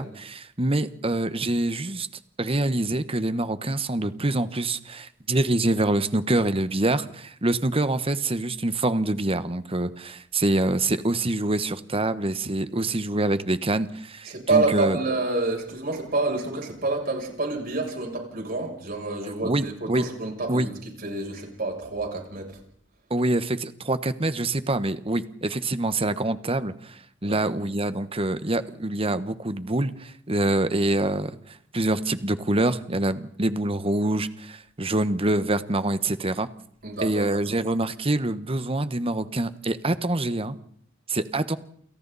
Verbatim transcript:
Mais euh, j'ai juste réalisé que les Marocains sont de plus en plus dirigés vers le snooker et le billard. Le snooker, en fait, c'est juste une forme de billard. Donc, euh, c'est euh, c'est aussi joué sur table et c'est aussi joué avec des cannes. C'est pas Donc, la euh, table, euh, excuse-moi, c'est pas le snooker, c'est pas la table, c'est pas le billard sur une table plus grande. Genre, euh, je vois des oui, photos oui, sur une table oui. qui fait, je sais pas, trois quatre mètres. Oui, effectivement, trois quatre mètres, je sais pas, mais oui, effectivement, c'est la grande table, là Ouais. où il y a donc euh, il y a, il y a beaucoup de boules euh, et euh, plusieurs types de couleurs. Il y a la- les boules rouges, jaune, bleu, verte, marron, et cetera. Et D'accord. euh, j'ai remarqué le besoin des Marocains. Et attends, j'ai un, c'est attends.